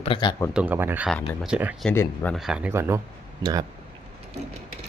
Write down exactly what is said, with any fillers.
ประกาศผลตรงกับวันอังคารเลยมาเช็คเขียนเด่นวันอังคารให้ก่อนเนาะนะครับ